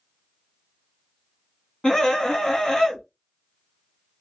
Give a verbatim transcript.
(no speech)